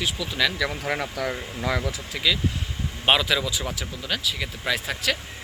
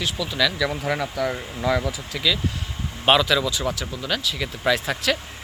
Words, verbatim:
ত্রিশ পর্যন্ত নেন, যেমন ধরেন আপনার নয় বছর থেকে বারো তেরো বছর বাচ্চার পর্যন্ত নেন, সেক্ষেত্রে প্রাইস থাকছে